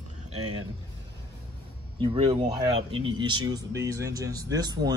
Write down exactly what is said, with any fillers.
and you really won't have any issues with these engines. This one